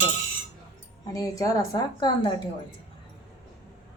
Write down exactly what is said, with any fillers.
आणि याच्यावर असा कांदा ठेवायचा.